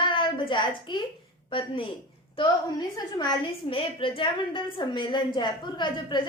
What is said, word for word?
लाल बजाज की पत्नी। तो उन्नीस सौ चौवालीस में प्रजामंडल सम्मेलन जयपुर का जो प्रजा